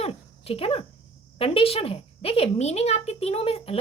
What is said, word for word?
ठीक है ना, कंडीशन है। देखिए मीनिंग आपके तीनों में